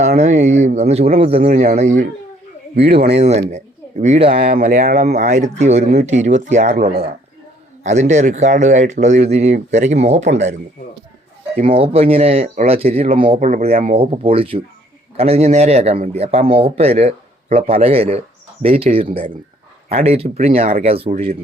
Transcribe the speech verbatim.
ആണ് ഈ അന്ന് ചൂടം കുത്തി തന്നു കഴിഞ്ഞാണ് ഈ വീട് പണിയുന്നത് തന്നെ. വീട് മലയാളം ആയിരത്തി ഒരുന്നൂറ്റി ഇരുപത്തി ആറിലുള്ളതാണ്. അതിൻ്റെ റെക്കോർഡ് ആയിട്ടുള്ളത് ഇതിന് പെരയ്ക്ക് മുഖപ്പുണ്ടായിരുന്നു. ഈ മുഖപ്പ് ഇങ്ങനെ ഉള്ള ചെരിയുള്ള മുഖപ്പുള്ളപ്പോൾ ഞാൻ മുഖപ്പ് പൊളിച്ചു, കാരണം ഇതിന് നേരെയാക്കാൻ വേണ്ടി. അപ്പോൾ ആ മുഖപ്പയിൽ ഉള്ള പലകയിൽ ഡേറ്റ് എഴുതിയിട്ടുണ്ടായിരുന്നു. ആ ഡേറ്റ് ഇപ്പോഴും ഞാൻ അറക്കാതെ സൂക്ഷിച്ചിട്ടുണ്ട്.